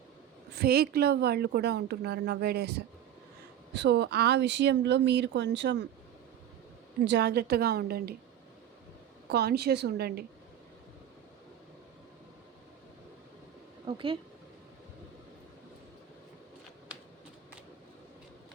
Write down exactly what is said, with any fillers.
Fake love వాళ్ళు కూడా ఉంటున్నారు నౌవేడేస్. సో ఆ విషయంలో మీరు కొంచెం జాగ్రత్తగా ఉండండి, కాన్షియస్ ఉండండి. ఓకే.